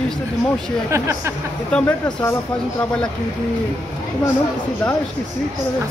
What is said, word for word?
De mão cheia aqui. E também, pessoal, ela faz um trabalho aqui de... Como é o nome que se dá? Eu esqueci.